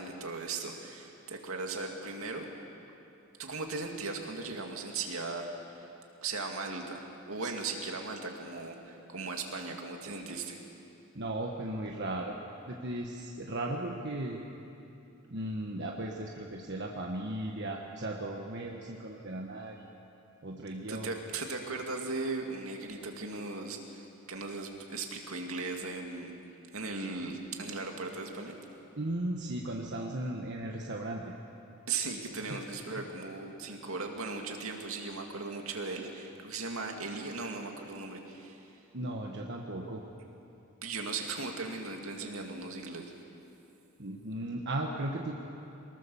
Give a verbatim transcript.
y todo esto, ¿te acuerdas? A ver, primero, ¿tú cómo te sentías cuando llegamos en sí a, o sea, a Malta? O bueno, siquiera a Malta, como, como a España, ¿cómo te sentiste? No, fue muy raro. Pues, es raro porque mm, ya pues desprotegerse de la familia, o sea, todo nuevo, sin conocer a nadie, otro ¿Tú te, idioma. ¿Tú te acuerdas de un negrito que nos, que nos es- explicó inglés en, en el, en el aeropuerto de España? Mm, sí, cuando estábamos en, en el restaurante. Sí, que teníamos que esperar como cinco horas, bueno, mucho tiempo, sí, yo me acuerdo mucho de él. Creo que se llama Eli, no, no me acuerdo el nombre. No, yo tampoco. Y yo no sé cómo terminó él enseñándonos inglés. Mm, ah, creo que tú